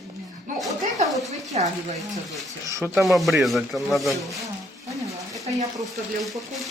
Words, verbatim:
Ну, вот это вот вытягивается. Что там обрезать? Там надо... Поняла. Это я просто для упаковки.